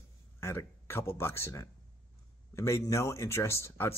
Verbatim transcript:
I had a couple bucks in it. It made no interest outside